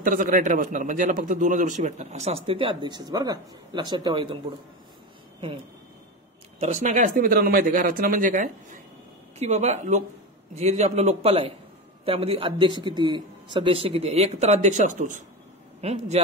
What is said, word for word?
सत्तरचा criteria बसणार म्हणजे याला फक्त दोनच वर्ष भेटणार असं असते ते अध्यक्षच बरं का, लक्षात ठेवा इथून पुढे. तर रचना काय असते मित्रांनो माहिती आहे का, रचना म्हणजे काय की बाबा लोक जे जे आपलं लोकपाल आहे त्यामध्ये अध्यक्ष किती, सदस्य किती, एक तर अध्यक्ष असतोच जे